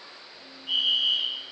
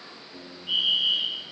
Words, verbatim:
(no speech)